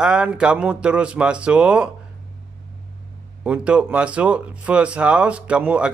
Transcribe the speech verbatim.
Dan kamu terus masuk. Untuk masuk first house, kamu akan